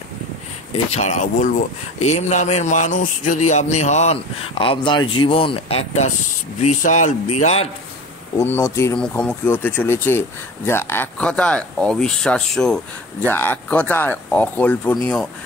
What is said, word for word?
এছাড়াও বলবো, এম নামের মানুষ যদি আপনি হন, আপনার জীবন একটা বিশাল বিরাট উন্নতির মুখোমুখি হতে চলেছে, যা এক কথায় অবিশ্বাস্য, যা এক কথায় অকল্পনীয়।